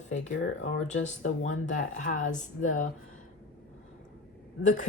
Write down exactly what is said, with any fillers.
figure, or just the one that has the the